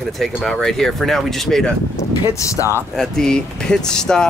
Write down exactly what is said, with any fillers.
Gonna take him out right here. For now, we just made a pit stop at the pit stop